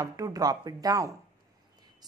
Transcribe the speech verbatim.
have to drop it down.